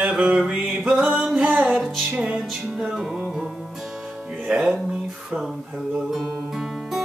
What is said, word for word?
Never even had a chance, you know. You had me from hello.